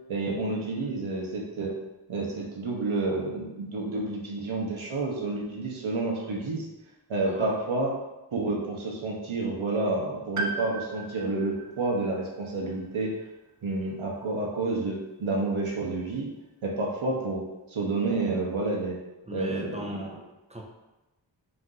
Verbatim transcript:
Et on utilise euh, cette, euh, cette double, euh, dou- double vision des choses, on l'utilise selon notre guise, euh, parfois pour, euh, pour se sentir, voilà, pour ne pas ressentir le, le poids de la responsabilité hum, à, co- à cause de- d'un mauvais choix de vie, et parfois pour se donner, euh, voilà, des, Mais euh, dans, quand